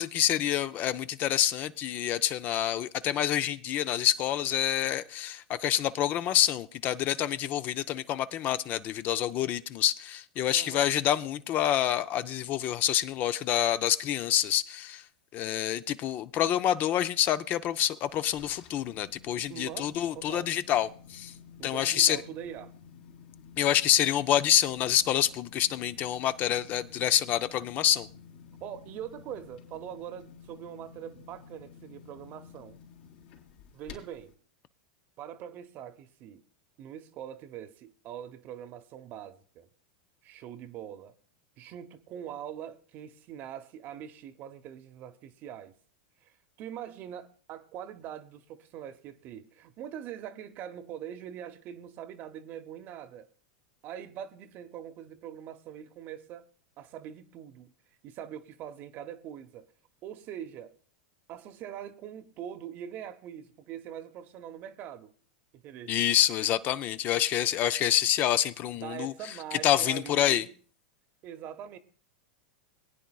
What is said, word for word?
que seria é, muito interessante adicionar, até mais hoje em dia nas escolas, é a questão da programação, que está diretamente envolvida também com a matemática, né, devido aos algoritmos. Eu acho que vai Uhum. ajudar muito a, a desenvolver o raciocínio lógico da- das crianças. É, tipo, programador a gente sabe que é a profissão, a profissão do futuro, né? Tipo, hoje em dia Nossa, tudo, tudo é total. digital. Então Tudo eu é acho que digital, ser, tudo é I A. eu acho que seria uma boa adição nas escolas públicas também ter uma matéria é, direcionada à programação. Ó, e outra coisa, falou agora sobre uma matéria bacana que seria programação. Veja bem, para pra pensar que se numa escola tivesse aula de programação básica, show de bola, junto com aula que ensinasse a mexer com as inteligências artificiais. Tu imagina a qualidade dos profissionais que ia ter. Muitas vezes aquele cara no colégio, ele acha que ele não sabe nada, ele não é bom em nada. Aí bate de frente com alguma coisa de programação e ele começa a saber de tudo e saber o que fazer em cada coisa. Ou seja, a sociedade como um todo ia ganhar com isso, porque ia ser mais um profissional no mercado. Entendesse? Isso, exatamente. Eu acho que é, eu acho que é essencial, assim, para um Dá mundo essa que tá margem vindo por aí. aí. Exatamente.